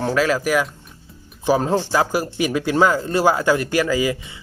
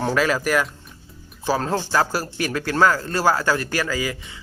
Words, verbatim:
มองได้แล้วแต่ฟอร์มเฮาจับเครื่องเปลี่ยนไปเปลี่ยนมาหรือว่าอาจารย์สิเปลี่ยนไอ้